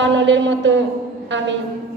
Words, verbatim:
অনলের মতো আমি